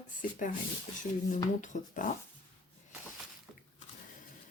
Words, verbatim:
c'est pareil, je ne montre pas.